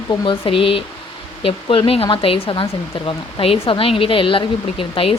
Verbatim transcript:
போகும்போது சரி எப்பொழுதுமே எங்கள் அம்மா தயிர் சாதம் தான் செஞ்சு தருவாங்க. தயிர் சாதம் எங்கள் வீட்டில் எல்லாருக்குமே பிடிக்கும். தயிர்